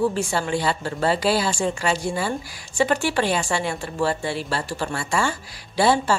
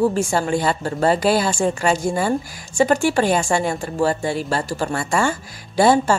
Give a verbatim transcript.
bisa melihat berbagai hasil kerajinan seperti perhiasan yang terbuat dari batu permata dan pakaian